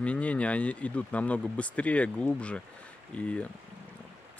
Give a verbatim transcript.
Изменения они идут намного быстрее, глубже, и